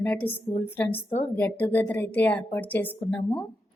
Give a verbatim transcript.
నాటి స్కూల్ ఫ్రెండ్స్తో get together అయితే ఏర్పాటు చేసుకున్నాము.